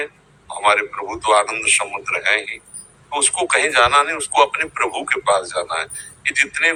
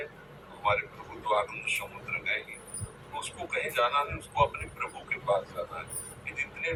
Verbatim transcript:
हमारे प्रभु तो आनंद समुद्र है ही, तो उसको कहीं जाना नहीं, उसको अपने प्रभु के पास जाना है। कि जितने